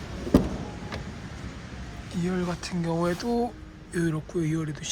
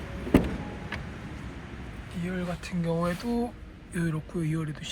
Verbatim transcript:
이열 같은 경우에도 여유롭고요. 이열에도